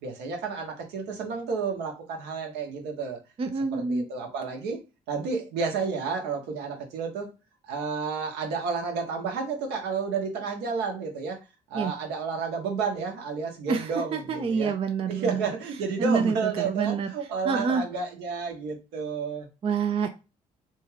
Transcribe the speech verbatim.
biasanya kan anak kecil tuh seneng tuh melakukan hal yang kayak gitu tuh, Mhm seperti mhm. itu. Apalagi nanti biasanya kalau punya anak kecil tuh, eee, ada olahraga tambahannya tuh Kak, kalau udah di tengah jalan gitu ya, eee, Iya. ada olahraga beban ya, alias gendong gitu Iya, ya. bener Iya bener. kan, jadi Bener itu double Kak, itu bener. Heeh. olahraganya gitu. Wah